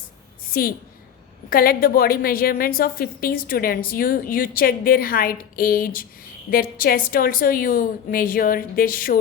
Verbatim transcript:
C. Collect the body measurements of fifteen students. You, you check their height, age, their chest also you measure, their shoulder.